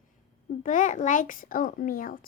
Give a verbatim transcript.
Bert likes oatmeal